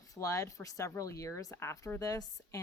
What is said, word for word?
fled for several years after this,